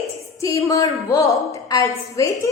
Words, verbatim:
Steamer worked at Swati